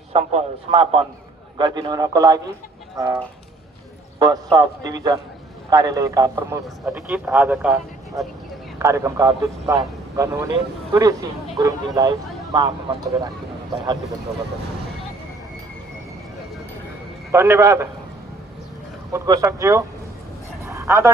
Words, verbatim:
समापन गरिदिनुको लागि sub division कार्यालयका प्रमुख अधिकृत आजका कार्यक्रमका अध्यक्षता गर्नुहुने सूर्य सिंह गुरुङजीलाई म आफ्नो मन्तव्य राखिदिनुलाई हार्दिक धन्यवाद गर्दछु। धन्यवाद उद्घोषकज्यू।